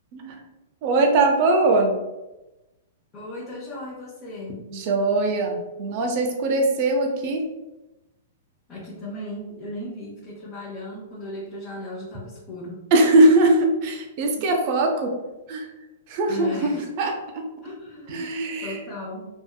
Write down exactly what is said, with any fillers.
Oi, tá boa? Oi, tô joia, e você? Joia. Nossa, já escureceu aqui. Aqui também, eu nem vi, fiquei trabalhando, quando eu olhei pra janela já tava escuro. Isso que é foco. É, total.